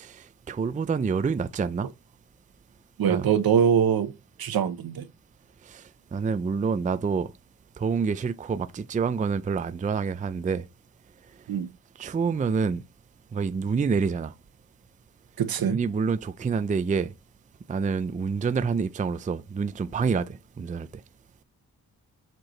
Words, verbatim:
겨울보다는 여름이 낫지 않나? 왜? 그러니까 너, 너 주장은 뭔데? 나는 물론 나도 더운 게 싫고 막 찝찝한 거는 별로 안 좋아하긴 하는데 음, 추우면은 뭔가 이 눈이 내리잖아. 그치. 눈이 물론 좋긴 한데 이게 나는 운전을 하는 입장으로서 눈이 좀 방해가 돼. 운전할 때.